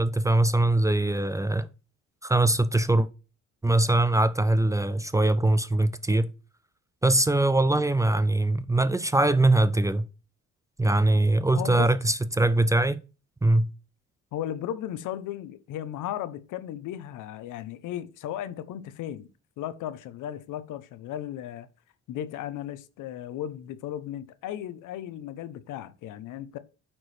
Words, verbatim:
قلت فيها مثلا زي آه، خمس ست شهور مثلا، قعدت أحل شوية بروبلم سولفينج كتير. بس آه، والله ما يعني ما لقيتش عائد منها قد كده. يعني هو قلت بص، أركز في التراك بتاعي. مم. هو البروبلم سولفنج هي مهارة بتكمل بيها، يعني ايه، سواء انت كنت فين، فلاتر شغال، فلاتر شغال، ديتا اناليست، ويب ديفلوبمنت، اي اي المجال بتاعك، يعني انت